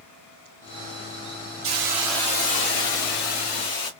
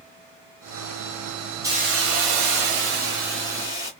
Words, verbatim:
(no speech)